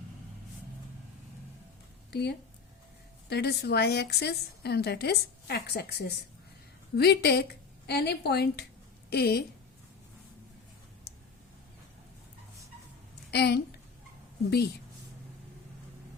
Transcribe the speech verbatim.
Clear? That is y-axis and that is x-axis. We take any point A and B.